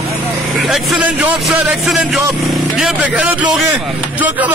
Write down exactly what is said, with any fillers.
Excellent job sir, excellent job. ये बेगैरत लोग हैं जो